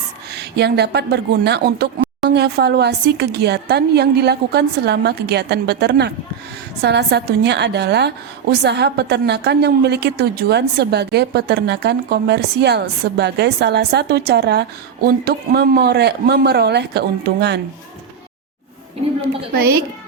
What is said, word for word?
yang dapat berguna untuk mengevaluasi kegiatan yang dilakukan selama kegiatan beternak. Salah satunya adalah usaha peternakan yang memiliki tujuan sebagai peternakan komersial sebagai salah satu cara untuk memore- memeroleh keuntungan. Ini belum pakai Baik,